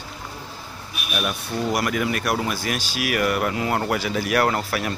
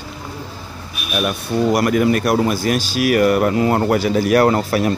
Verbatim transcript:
alafu Hamadi namne ka huduma zianshi uh, banu wanugwa jadali yao na kufanya